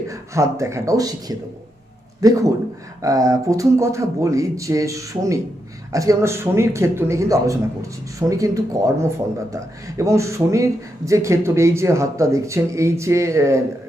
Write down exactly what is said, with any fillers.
হাত দেখাটাও শিখিয়ে দেব। দেখুন, প্রথম কথা বলি যে শনি, আজকে আমরা শনির ক্ষেত্র নিয়ে কিন্তু আলোচনা করছি। শনি কিন্তু কর্মফলদাতা এবং শনির যে ক্ষেত্র, এই যে হাতটা দেখছেন, এই যে